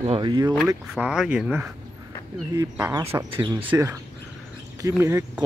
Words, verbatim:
來要拎花型啊，要去把實潛色啊，兼面喺